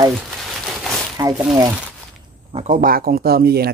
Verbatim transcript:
đây hai trăm ngàn mà có ba con tôm như vậy nè